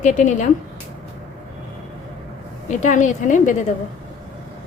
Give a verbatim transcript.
কেটে নিলাম, এটা আমি এখানে বেঁধে দেবো।